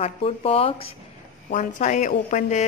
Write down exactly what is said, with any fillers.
cardboard box. Once I opened it,